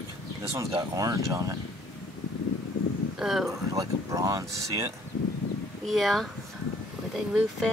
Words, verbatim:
This one's got orange on it. Oh. Like a bronze, see it? Yeah. Would they move fast?